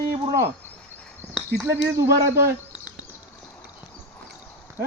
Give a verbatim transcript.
पूर्ण कितल्या दिवस उभा राहतोय?